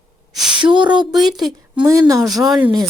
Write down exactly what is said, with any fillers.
Що робити, ми, на жаль, не